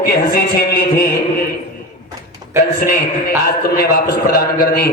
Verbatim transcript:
की हंसी छीन ली थी, कंस ने आज तुमने वापस प्रदान कर दी।